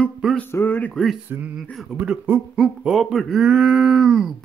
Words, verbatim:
Super Sonic Racing. I'm gonna hoop hoop hop a hoop.